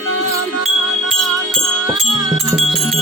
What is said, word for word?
(no speech)